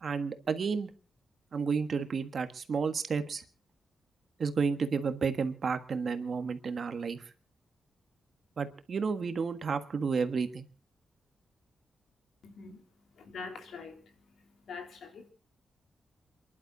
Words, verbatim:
And again, I'm going to repeat that small steps is going to give a big impact in the environment in our life. But you know, we don't have to do everything. Mhm. That's right. That's right.